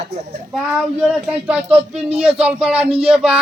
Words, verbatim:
বাউ ইয়ে তাই তদবির নিয়ে জলপাড়া নিয়ে বা